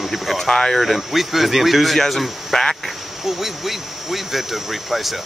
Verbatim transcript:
People get tired, and we, we, is the enthusiasm we, back? Well, we we we had to replace our